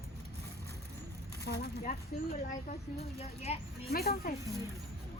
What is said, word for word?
พอละอยากซื้ออะไรก็ซื้อเยอะแยะไม่ต้องใส่ถุง